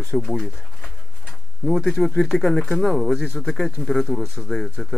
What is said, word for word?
Все будет. Ну вот эти вот вертикальные каналы, вот здесь вот такая температура создается. Это